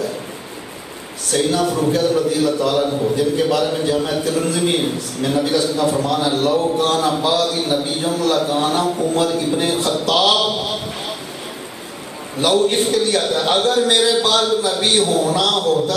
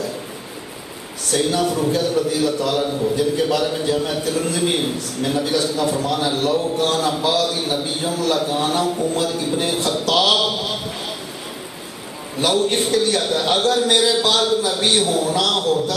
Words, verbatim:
सैना फरूकियत रज़ियल्लाहु ताला अन्हु जिनके बारे में जामे तिरमिज़ी में नबी रसूल का फरमान है, लौ काना बागी नबियुम लकाना उमर इब्ने खत्ताब। लौ इसके लिए आता है, अगर मेरे बाद नबी होना होता